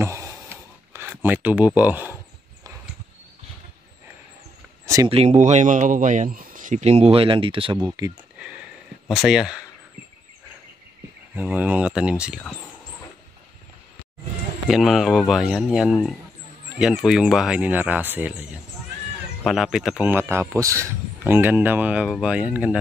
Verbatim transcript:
May tubo pa oh. Simpleng buhay mga kababayan. Simpleng buhay lang dito sa bukid. Masaya. May mga tanim sila. Yan mga kababayan. Yan, yan po yung bahay ni na Russell. Ayan. Malapit na pong matapos. Ang ganda mga kababayan. Ganda.